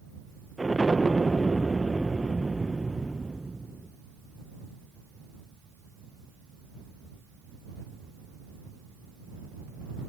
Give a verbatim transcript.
(no speech)